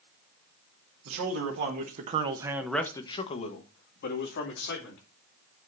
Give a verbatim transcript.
The shoulder upon which the colonel's hand rested shook a little, but it was from excitement.